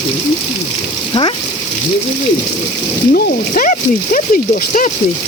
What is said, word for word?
А? Ну, теплий, теплий дощ, теплий.